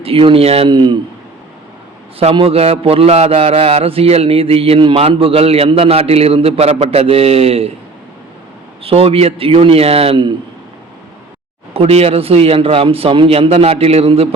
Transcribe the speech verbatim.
Union. சமூக, பொருளாதார, அரசியல் நீதியின் மாண்புகள் எந்த நாட்டிலிருந்து பெறப்பட்டது? Soviet union. குடியரசு என்ற அம்சம் எந்த நாட்டிலிருந்து